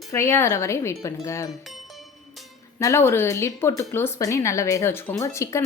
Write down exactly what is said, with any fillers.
Fry ஆகிற வரை wait பண்ணுங்கள். நல்லா ஒரு லிட் போட்டு க்ளோஸ் பண்ணி நல்லா வேக வச்சுக்கோங்க. சிக்கன்